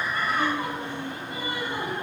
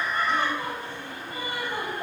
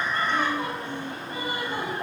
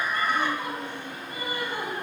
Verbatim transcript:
(no speech)